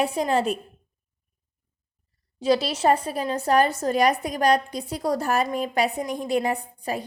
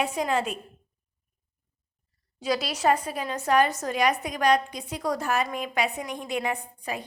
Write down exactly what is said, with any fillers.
ऐसे न दे। ज्योतिष शास्त्र के अनुसार सूर्यास्त के बाद किसी को उधार में पैसे नहीं देना चाहिए।